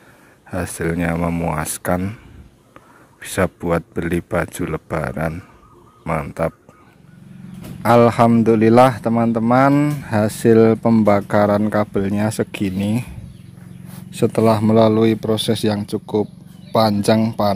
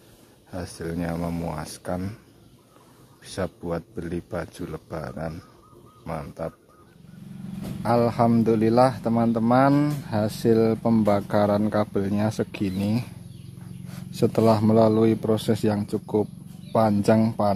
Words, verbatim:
hasilnya memuaskan, bisa buat beli baju lebaran. Mantap. Alhamdulillah teman-teman, hasil pembakaran kabelnya segini setelah melalui proses yang cukup panjang.